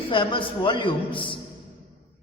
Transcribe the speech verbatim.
famous volumes